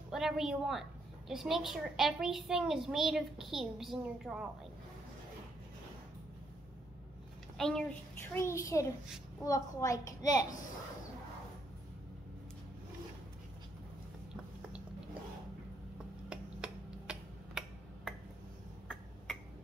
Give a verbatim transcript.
whatever you want. Just make sure everything is made of cubes in your drawing. And your tree should look like this.